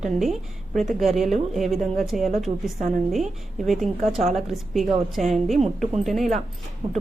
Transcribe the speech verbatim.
అండి ఇప్పుడైతే గరియలు ఏ విధంగా చేయాలో చూపిస్తానండి. ఇవైతే ఇంకా చాలా క్రిస్పీగా వచ్చాయండి. ముట్టుకుంటేనే ఇలా ముట్టు